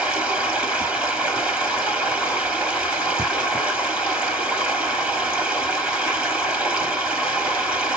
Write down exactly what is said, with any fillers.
(no speech)